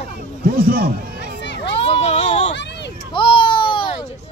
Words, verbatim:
Pozdrav!